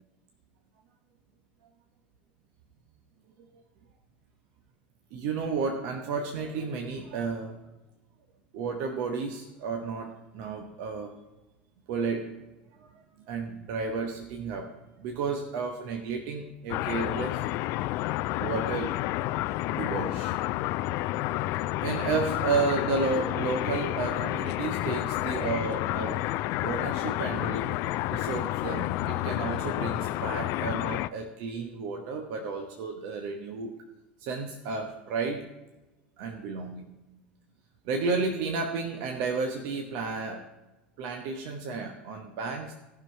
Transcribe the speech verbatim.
You know what? Unfortunately, many uh, water bodies are not now uh, polite and drivers sitting up because of neglecting a careless water debauch. And if uh, the lo- local uh, communities takes the uh, uh, ownership and re- resource them, it can also brings back uh, not a clean water but also the renewed sense of pride and belonging. Regularly cleanupping and diversity pla- plantations uh, on banks